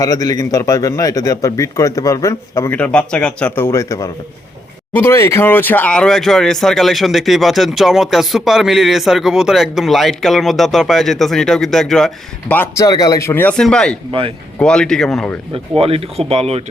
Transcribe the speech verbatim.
হারা দিলে কিন্তু আর পাইবেন না। এটা দিয়ে আপনার বিট করাইতে পারবেন এবং এটার বাচ্চা কাচ্চা আপনার উড়াইতে পারবেন। কবুতর এখানে রয়েছে আরো একজোড়া রেসার কালেকশন, দেখতেই পাচ্ছেন চমৎকার সুপার মিলি রেসার কবুতর, একদম লাইট কালার মধ্যে আপনারা পাওয়া যেতেছেন। এটাও কিন্তু একজোড়া বাচ্চার কালেকশন। ইয়াসিন ভাই ভাই কোয়ালিটি কেমন হবে? কোয়ালিটি খুব ভালো। এটা